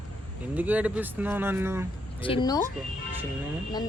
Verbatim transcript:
ఎందుకు ఏడిపిస్తున్నావు నన్ను? చిన్ను చిన్ను